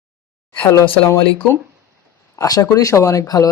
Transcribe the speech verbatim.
Hello, আসসালামু আলাইকুম। আশা করি সবাই অনেক ভালো